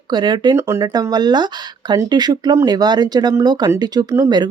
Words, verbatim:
keratin ఉండటం వల్ల కంటి శుక్లం నివారించడంలో, కంటి చూపును మెరుగు